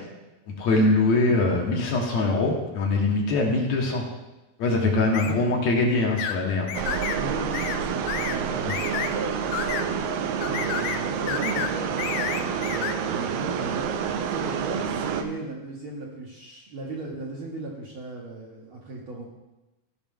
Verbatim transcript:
On pourrait le louer euh, mille cinq cents euros et on est limité à mille deux cents. Tu vois, ça fait quand même un gros manque à gagner hein, sur l'année. Hein. C'est la deuxième, la, plus, la, ville, la deuxième ville la plus chère euh, après Toronto.